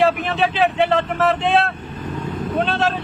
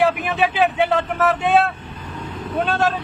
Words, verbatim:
ਪੰਜਾਬੀਆਂ ਦੇ ਢਿੱਡ 'ਤੇ ਲੱਤ ਮਾਰਦੇ ਆ ਉਹਨਾਂ ਦਾ